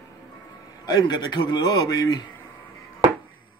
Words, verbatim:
I even got that coconut oil, baby.